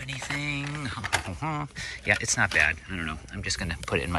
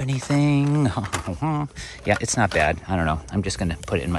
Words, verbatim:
Anything? Yeah, it's not bad. I don't know. I'm just gonna put it in my